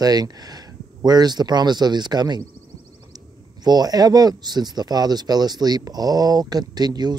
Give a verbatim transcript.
saying, where is the promise of his coming? Forever, since the fathers fell asleep, all continues